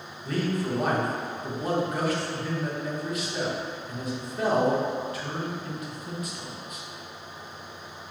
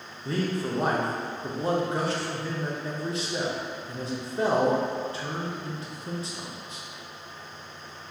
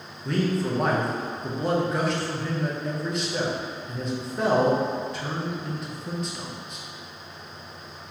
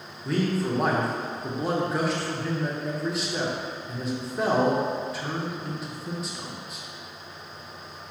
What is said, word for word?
Leaping for life, the blood gushed from him at every step, and as it fell, turned into flintstones.